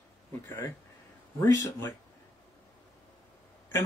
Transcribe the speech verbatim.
okay, recently.